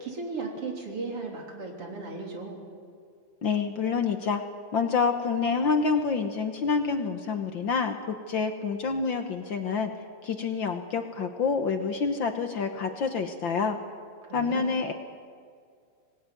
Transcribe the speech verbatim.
기준이 약해 주의해야 할 마크가 있다면 알려줘. 네, 물론이죠. 먼저 국내 환경부 인증 친환경 농산물이나 국제 공정무역 인증은 기준이 엄격하고 외부 심사도 잘 갖춰져 있어요. 그래? 반면에